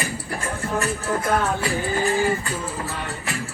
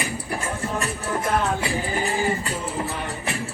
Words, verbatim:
বসন্তকালে তোমায়